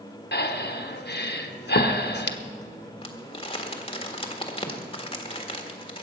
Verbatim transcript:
(no speech)